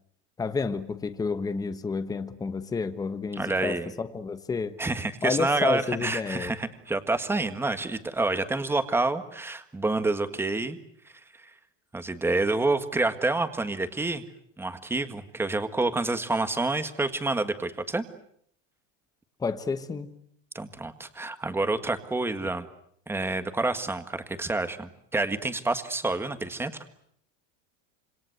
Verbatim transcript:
Tá vendo por que que eu organizo o evento com você? Eu organizo Olha festa aí. só com você? Porque Olha senão a só galera essas ideias. já tá saindo. Não, e tá- ó, já temos local, bandas ok, as ideias. Eu vou criar até uma planilha aqui, um arquivo, que eu já vou colocando essas informações para eu te mandar depois, pode ser? Pode ser sim. Então pronto. Agora outra coisa é decoração, cara. O que que você acha? Que ali tem espaço que sobe, viu, naquele centro?